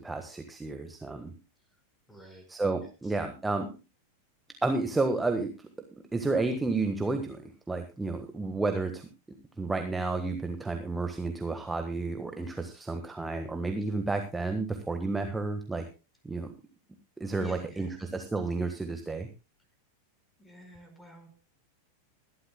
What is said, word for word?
past six years. Um, Right. so It's yeah, um, I mean, so I mean, is there anything you enjoy doing? Like, you know, whether it's right now you've been kind of immersing into a hobby or interest of some kind, or maybe even back then before you met her, like, you know, is there like yeah, an yeah. interest that still lingers to this day? Yeah, well,